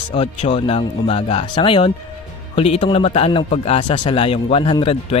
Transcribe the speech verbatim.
eight ng umaga. Sa ngayon, huli itong namataan ng Pag-asa sa layong one hundred twenty